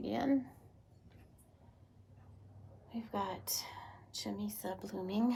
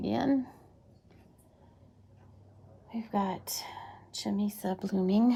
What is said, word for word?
Again, we've got Chamisa blooming.